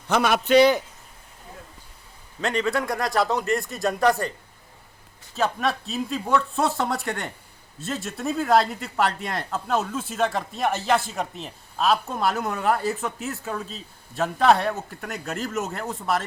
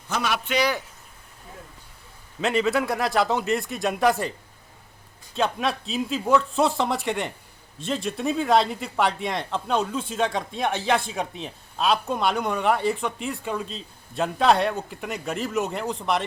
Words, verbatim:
हम आपसे मैं निवेदन करना चाहता हूं देश की जनता से कि अपना कीमती वोट सोच समझ के दें। ये जितनी भी राजनीतिक पार्टियां हैं अपना उल्लू सीधा करती हैं, अय्याशी करती हैं। आपको मालूम होगा एक सौ तीस करोड़ की जनता है, वो कितने गरीब लोग हैं उस बारे